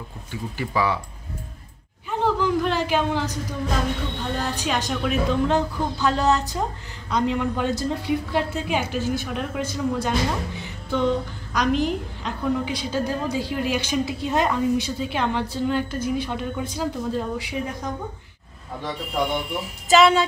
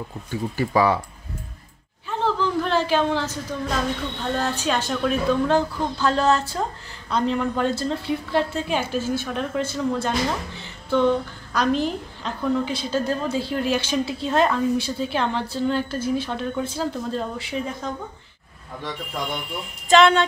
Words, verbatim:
কুটি কুটি পা। হ্যালো বন্ধুরা, কেমন আছো তোমরা? আমি খুব ভালো আছি, আশা করি তোমরাও খুব ভালো আছো। আমি আমার বরের জন্য ফ্লিপকার্ট থেকে একটা জিনিস অর্ডার করেছিলাম, ও জানে না, তো আমি এখন ওকে সেটা দেবো, দেখি ওর রিয়াকশানটা কী হয়। আমি মিশো থেকে আমার জন্য একটা জিনিস অর্ডার করেছিলাম, তোমাদের অবশ্যই দেখাবো। চা না